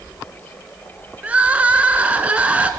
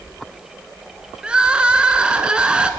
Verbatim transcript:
(no speech)